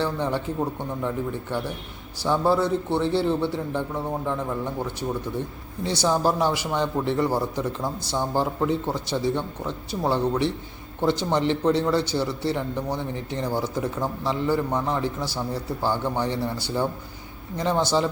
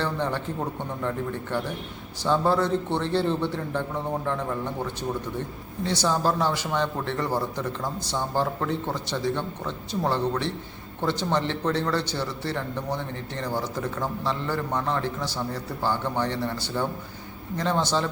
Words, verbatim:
ഒന്ന് ഇളക്കി കൊടുക്കുന്നുണ്ട് അടി പിടിക്കാതെ. സാമ്പാർ ഒരു കുറുകിയ രൂപത്തിൽ ഉണ്ടാക്കുന്നത് കൊണ്ടാണ് വെള്ളം കുറച്ച് കൊടുത്തത്. ഇനി സാമ്പാറിന് ആവശ്യമായ പൊടികൾ വറുത്തെടുക്കണം. സാമ്പാർ പൊടി കുറച്ചധികം, കുറച്ച് മുളക് പൊടി, കുറച്ച് മല്ലിപ്പൊടിയും കൂടെ ചേർത്ത് രണ്ട് മൂന്ന് മിനിറ്റ് ഇങ്ങനെ വറുത്തെടുക്കണം. നല്ലൊരു മണം അടിക്കുന്ന സമയത്ത് പാകമായി എന്ന് മനസ്സിലാവും. ഇങ്ങനെ മസാല